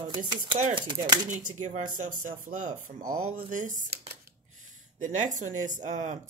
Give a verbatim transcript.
So this is clarity that we need to give ourselves self-love from all of this. The next one is um,